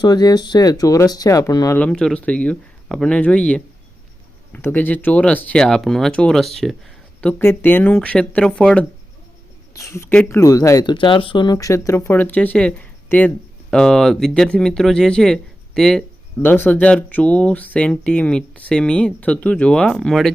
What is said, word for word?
તો જે છે ચોરસ છે આપણું, આ લંબચોરસ થઈ ગયું. આપણે જોઈએ તો કે જે ચોરસ છે આપણું, આ ચોરસ છે, તો કે તેનું ક્ષેત્રફળ કેટલું થાય? તો ચારસોનું ક્ષેત્રફળ જે છે તે વિદ્યાર્થી મિત્રો જે છે તે દસ હજાર ચો સેન્ટીમીટર સેમી થતું જોવા મળે